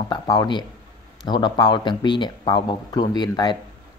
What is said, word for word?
tạ bao nè nó đọc bao tiếng pi nè bao bao luôn viên tay